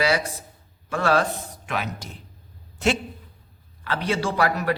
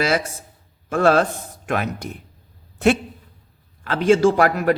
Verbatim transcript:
X plus twenty. ठीक, अब ये दो पार्ट में